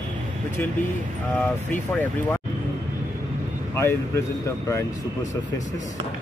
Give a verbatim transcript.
which will be uh, free for everyone. I represent the brand Super Surfaces.